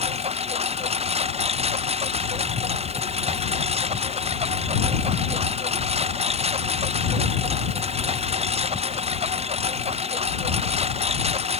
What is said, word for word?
(no speech)